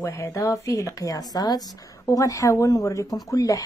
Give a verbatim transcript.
وهذا فيه القياسات وغنحاول نوريكم كل